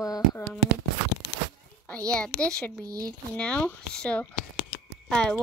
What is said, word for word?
Uh, hold on, let me, uh, yeah, this should be easy now. So I will